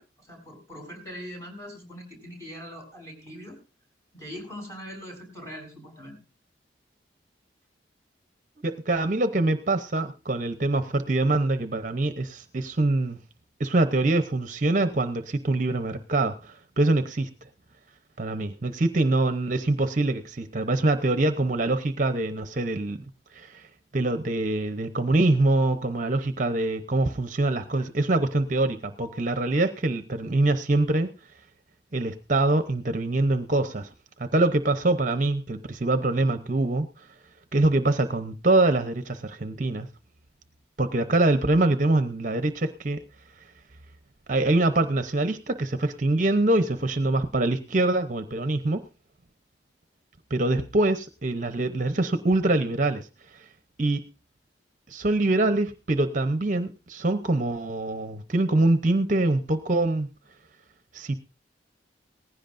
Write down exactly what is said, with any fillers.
O sea, por, por oferta y demanda se supone que tiene que llegar a lo, al equilibrio, y ahí es cuando se van a ver los efectos reales, supuestamente. A mí lo que me pasa con el tema oferta y demanda, que para mí es, es, un, es una teoría que funciona cuando existe un libre mercado, pero eso no existe para mí. No existe y no es imposible que exista. Me parece una teoría como la lógica de, no sé, del, de lo, de, del comunismo, como la lógica de cómo funcionan las cosas. Es una cuestión teórica, porque la realidad es que termina siempre el Estado interviniendo en cosas. Acá lo que pasó para mí, que el principal problema que hubo, que es lo que pasa con todas las derechas argentinas, porque acá el problema que tenemos en la derecha es que hay, hay una parte nacionalista que se fue extinguiendo y se fue yendo más para la izquierda, como el peronismo, pero después eh, las, las derechas son ultraliberales, y son liberales, pero también son como, tienen como un tinte un poco, si